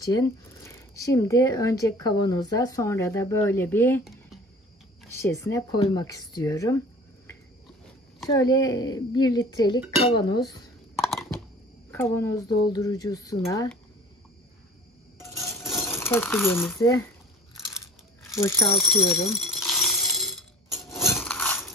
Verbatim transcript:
için. Şimdi önce kavanoza, sonra da böyle bir şişesine koymak istiyorum. Şöyle bir litrelik kavanoz. Kavanoz doldurucusuna fasulyemizi boşaltıyorum.